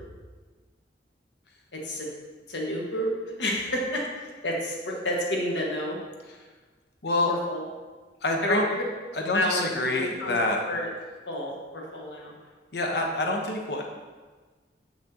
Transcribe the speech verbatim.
It's a it's a new group that's r that's getting to know Well, full. I don't I don't disagree that full. We're full now. Yeah, I I don't think what